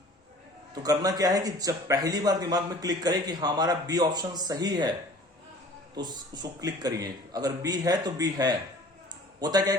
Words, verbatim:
तो करना क्या है कि जब पहली बार दिमाग में क्लिक करे कि हाँ हमारा बी ऑप्शन सही है तो उसको क्लिक करिए। अगर बी है तो बी है। होता क्या है